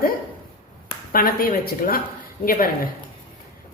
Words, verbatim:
பணத்தையும் வச்சுக்கலாம். இங்க பாருங்க,